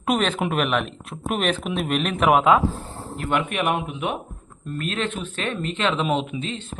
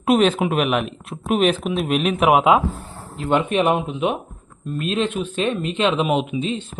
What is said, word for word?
చుట్టూ వేసుకుంటూ వెళ్ళాలి. చుట్టూ వేసుకుని వెళ్ళిన తర్వాత ఈ వర్క్ ఎలా ఉంటుందో మీరే చూస్తే మీకే అర్థమవుతుంది.